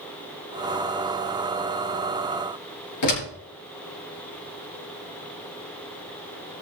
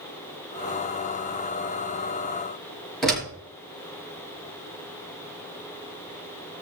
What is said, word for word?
(no speech)